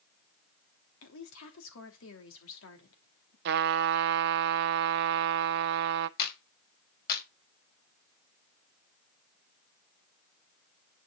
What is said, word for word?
At least half a score of theories were started.